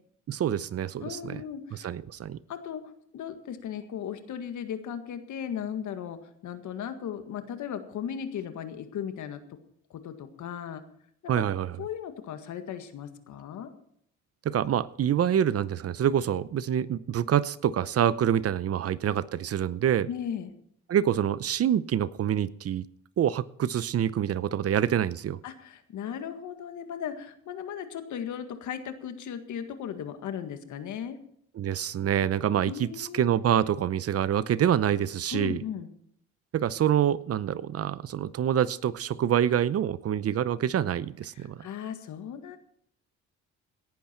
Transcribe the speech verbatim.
そうですねそうですね。うーん。まさにまさに。あと、どうですかね、こう、お一人で出かけて、なんだろう、なんとなく、ま、例えばコミュニティの場に行くみたいなとこととか、なんかはいはいはいはい。そういうのとかはされたりしますか？だから、ま、いわゆるなんですかね、それこそ別に部活とかサークルみたいなのには入ってなかったりするんで、ええ。結構その新規のコミュニティを発掘しに行くみたいなことはまだやれてないんですよ。あ、なるほどね。まだまだまだちょっと色々と開拓中っていうところでもあるんですかね？ですね。なんか、ま、う行きつけのーん。バーとかお店があるわけではないですうんうし、ん。だからその、なんだろうな、その友達と職場以外のコミュニティがあるわけじゃないですね、まだ。ああ、そうなん